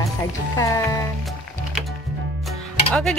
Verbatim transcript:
sajikan. Oke